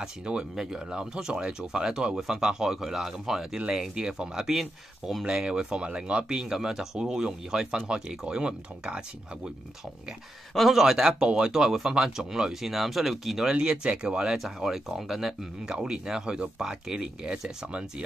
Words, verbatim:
錢都會唔一樣啦。咁通常我哋做法咧都係會分翻開佢啦。咁可能有啲靚啲嘅放埋一邊，冇咁靚嘅會放埋另外一邊，咁樣就好好容易可以分開幾個，因為唔同價錢係會唔同嘅。咁通常我哋第一步我哋都係會分翻種類先啦。咁所以你會見到咧呢一隻嘅話咧就係我哋講緊咧五九年咧去到八幾年嘅一隻十蚊紙啦。